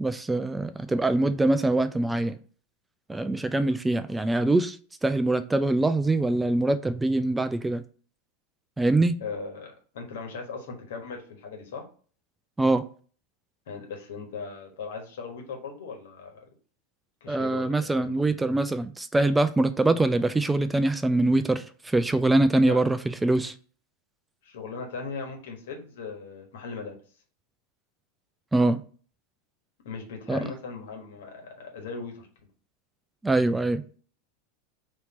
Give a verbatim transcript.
بس آه، هتبقى المدة مثلا وقت معين. آه، مش هكمل فيها، يعني ادوس تستاهل مرتبه اللحظي ولا المرتب بيجي من بعد كده؟ فاهمني؟ آه، انت لو مش عايز اصلا تكمل في الحاجه دي، صح؟ اه. يعني بس انت، طب عايز تشتغل ويتر برضو ولا كاشير آه، ولا ايه؟ مثلا ويتر مثلا تستاهل بقى في مرتبات، ولا يبقى في شغل تاني احسن من ويتر في شغلانة تانية لا، بره في الفلوس؟ شغلانه تانية ممكن سيلز، آه، في محل ملابس. اه. مش بيتهيألي اه. مثلا مع- مع- زي الويتر كده. ايوه ايوه.